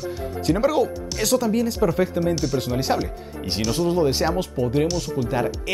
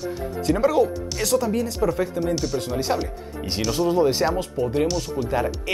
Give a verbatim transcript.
Sin embargo, eso también es perfectamente personalizable, y si nosotros lo deseamos, podremos ocultar